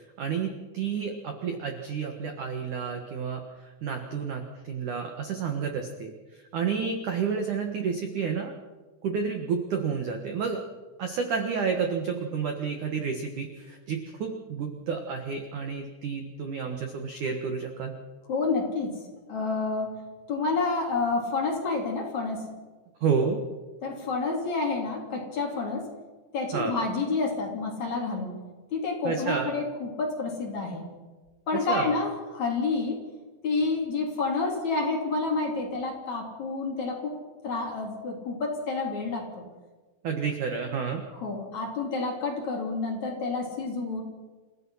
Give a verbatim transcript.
आणि ती आपली आजी आपल्या आईला किंवा नातू-नातींला असं सांगत असते आणि काही वेळेस आहे ना, ती रेसिपी आहे ना, कुठेतरी गुप्त होऊन जाते. मग असं काही आहे का तुमच्या कुटुंबातली एखादी रेसिपी जी खूप गुप्त आहे आणि ती तुम्ही आमच्यासोबत शेअर करू शकाल? हो, नक्कीच. अ, तुम्हाला अ, फणस माहीत आहे ना, फणस? हो. तर फणस जे आहे ना, कच्च्या फणस, त्याची हां. भाजी जी असतात मसाला घालून, ती ते अच्छा, कोकणाकडे खूपच प्रसिद्ध आहे. पण काय अच्छा. आहे ना, हल्ली ती जी फणस जी आहे तुम्हाला माहिती आहे त्याला कापून त्याला खूप त्रा अ, खूपच त्याला वेळ लागतो. अगदी खरं. हां. हो, आतून त्याला कट करून नंतर त्याला शिजवून